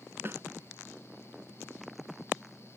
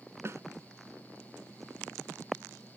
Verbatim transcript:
(no speech)